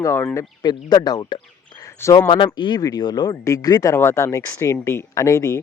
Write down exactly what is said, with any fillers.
ఉండే పెద్ద doubt. So మనం ఈ వీడియోలో డిగ్రీ తర్వాత నెక్స్ట్ ఏంటి అనేది